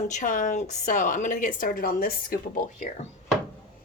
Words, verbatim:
chunks. So I'm going to get started on this scoopable here.